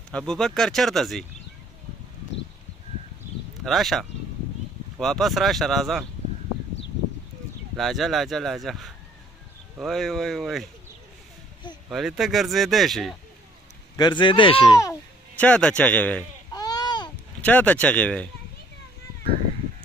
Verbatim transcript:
अबू बकर चरता जी राशा वापस राशा राजा लाजा लाजा लाजा ओय ओय ओय वली तर गरजेदेशी गरजेदेशी चाता चगेवे चाता चगेवे